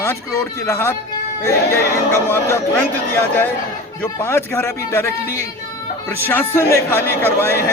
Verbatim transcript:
पाँच करोड़ की राहत, ये इनका मुआवजा तुरंत दिया जाए। जो पाँच घर अभी डायरेक्टली प्रशासन ने खाली करवाए हैं